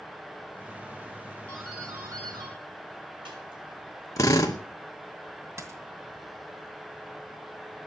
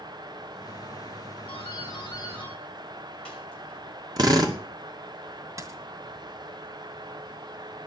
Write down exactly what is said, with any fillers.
(no speech)